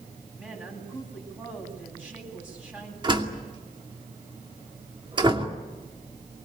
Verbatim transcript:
Men uncouthly clothed and shapeless, shined.